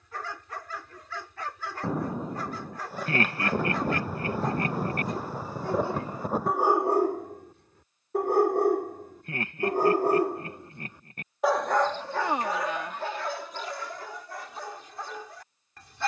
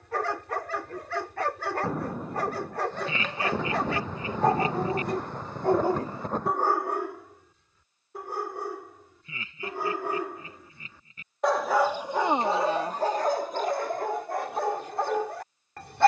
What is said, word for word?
Oh,